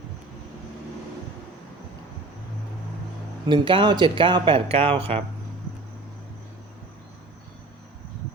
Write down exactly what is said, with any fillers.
หนึ่งเก้าเจ็ดเก้าแปดเก้าครับ